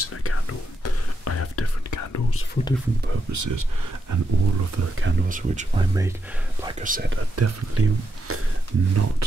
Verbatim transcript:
a candle. I have different candles for different purposes, and all of the candles which I make, like I said, are definitely not